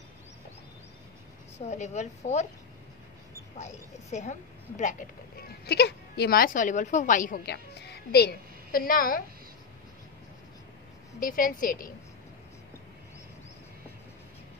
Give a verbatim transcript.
Soluble for Y, इसे हम bracket कर देंगे, ठीक है। ये हमारा सॉल्युबल फॉर वाई हो गया। देन तो नाउ डिफरेंशिएटिंग,